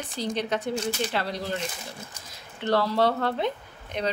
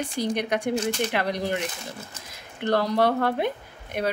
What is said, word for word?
সিঙ্কের কাছে ভেবেছি এই টাওয়েলগুলো রেখে দেবো, একটু লম্বাও হবে। এবার